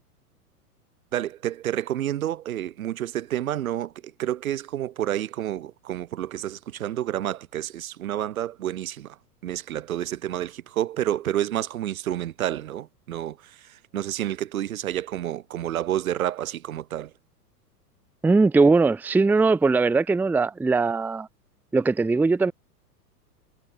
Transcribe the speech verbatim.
Dale, te, te recomiendo eh, mucho este tema, no, que- creo que es como por ahí, como, como por lo que estás escuchando, Gramática, es, es una banda buenísima, mezcla todo este tema del hip hop, pero, pero es más como instrumental, ¿no? No, no sé si en el que tú dices haya como, como la voz de rap así como tal. Mm, qué bueno. Sí, no, no, pues la verdad que no. La, la, lo que te digo yo también.